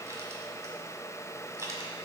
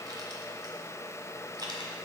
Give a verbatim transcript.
(no speech)